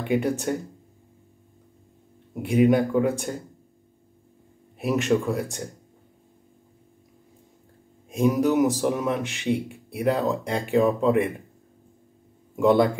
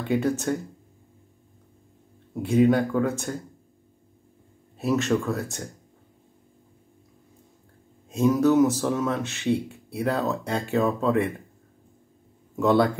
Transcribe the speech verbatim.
কেটেছে, ঘৃণা করেছে, হিংসুক হয়েছে। হিন্দু, মুসলমান, শিখ এরা একে অপরের গলা